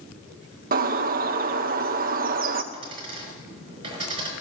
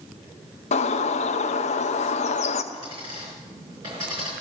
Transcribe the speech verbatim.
(no speech)